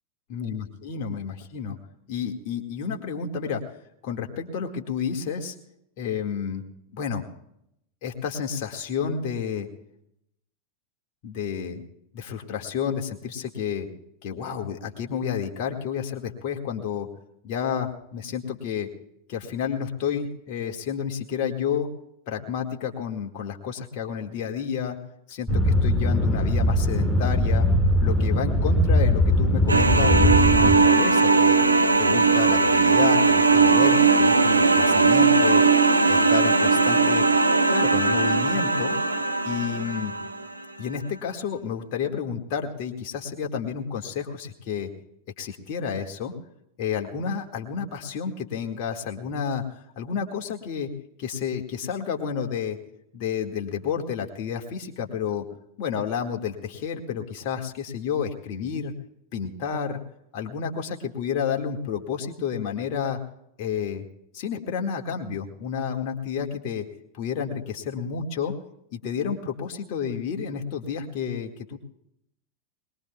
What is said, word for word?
Me imagino, me imagino. Y y y una pregunta, mira, con respecto a lo que tú dices, em, bueno, esta sensación de de de frustración, de sentirse que que, guau, ¿a qué me voy a dedicar? ¿Qué voy a hacer después? Cuando ya me siento que que al final no estoy, eh, siendo ni siquiera yo pragmática con con las cosas que hago en el día a día, siento que estoy llevando una vida más sedentaria, lo que va en contra de lo que tú me comentas de la naturaleza, que te gusta la actividad, te gusta moverte, te gusta el desplazamiento, estar en constante, claro, en movimiento. Y, mm, y en este caso me gustaría preguntarte, y quizás sería también un consejo si es que existiera eso, eh, alguna, alguna pasión que tengas, alguna, alguna cosa que, que, se, que salga, bueno, de, de- del deporte, de la actividad física, pero bueno, hablamos del tejer, pero quizás, qué sé yo, escribir, pintar, alguna cosa que pudiera darle un propósito de manera, eh, sin esperar nada a cambio, una, una actividad que te pudiera enriquecer mucho y te diera un propósito de vivir en estos días que, que tú...